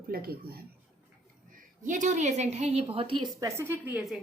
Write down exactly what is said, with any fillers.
लगे हुए हैं। ये जो रिएजेंट है ये बहुत ही स्पेसिफिक रिएजेंट